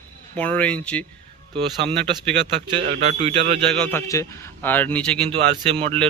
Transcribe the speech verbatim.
পনেরো ইঞ্চি। তো সামনে একটা স্পিকার থাকছে, একটা টুইটারের জায়গাও থাকছে, আর নিচে কিন্তু আর সি এম মডেলের